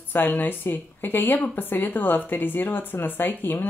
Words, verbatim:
социальную сеть. Хотя я бы посоветовала авторизироваться на сайте именно